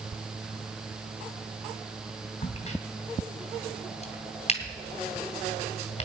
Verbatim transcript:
(no speech)